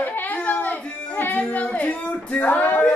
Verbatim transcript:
Handle it. Handle it.